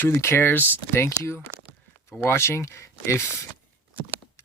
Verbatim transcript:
truly cares, thank you for watching. If